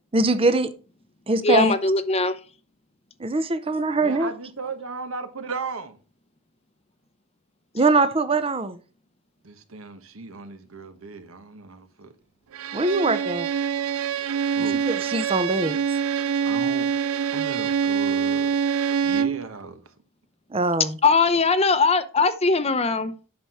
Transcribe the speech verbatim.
Did you get it? His yeah, page? I'm about to look now. Is this shit coming out her yeah, I just told you I don't know how to put it on. You don't know how to put what on? This damn sheet on this girl bed. I don't know how to put. Where you working? She put sheets on beds. I don't. I'm at a uh, yeah. Oh. Oh yeah, I know. I I see him around.